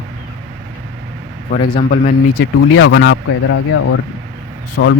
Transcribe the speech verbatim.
for example मैंने नीचे to लिया, वन आपका इधर आ गया और सॉल्व